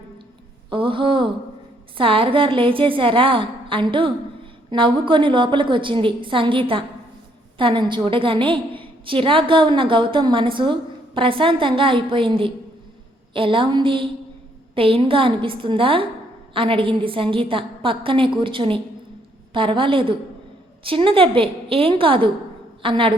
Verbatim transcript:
ఓహో, సార్ గారు లేచేశారా అంటూ నవ్వుకొని లోపలికి వచ్చింది సంగీత. తనను చూడగానే చిరాగ్గా ఉన్న గౌతమ్ మనసు ప్రశాంతంగా అయిపోయింది. ఎలా ఉంది, పెయిన్గా అనిపిస్తుందా అని అడిగింది సంగీత పక్కనే కూర్చొని. పర్వాలేదు, చిన్న దెబ్బే, ఏం కాదు అన్నాడు